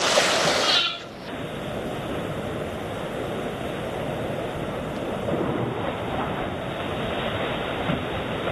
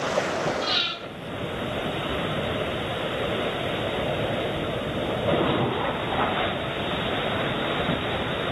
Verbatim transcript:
(no speech)